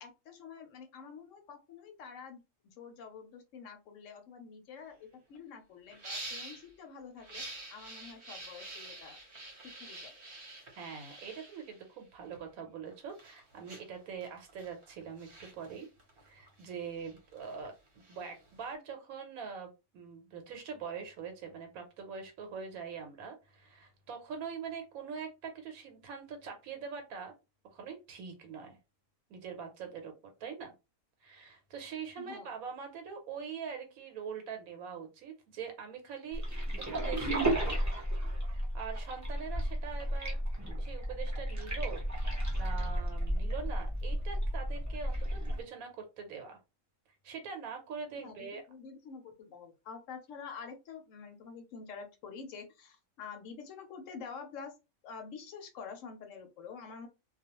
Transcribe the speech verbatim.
একটা সময় মানে আমার মনে হয় কখনোই তারা জোর জবরদস্তি না করলে অথবা নিজেরা এটা ফিল না করলে ফ্রেন্ডশিপ টা ভালো থাকলে আমার মনে হয় সব বয়সেই এটা ঠিক থেকে যায়। হ্যাঁ, এটা তুমি কিন্তু খুব ভালো কথা বলেছো। আমি এটাতে আসতে যাচ্ছিলাম একটু পরেই, যে একবার যখন যথেষ্ট বয়স হয়েছে, মানে প্রাপ্তবয়স্ক হয়ে যাই আমরা, তখনই মানে কোনো একটা কিছু সিদ্ধান্ত চাপিয়ে দেওয়াটা কখনোই ঠিক নয় নিজের বাচ্চাদের ওপর, তাই না? তো সেই সময় হ্যাঁ বাবা মাদেরও ওই আর কি রোলটা নেওয়া উচিত, যে আমি খালি উপদেশ দেব, আর সন্তানেরা সেটা এবার সেই উপদেশটা নিল না নিল না, এইটা তাদেরকে অন্তত বিবেচনা করতে দেওয়া। সেটা না করে হ্যাঁ দেখবে। বিবে- বিবেচনা করতে দাও। আর তাছাড়া আরেকটা মানে তোমাকে একটু ইন্টারাপ্ট করি যে আহ বিবেচনা করতে দেওয়া প্লাস বিশ্বাস করা সন্তানের উপরেও আমার